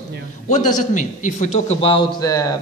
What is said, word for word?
Yeah. What does it mean? If we talk about the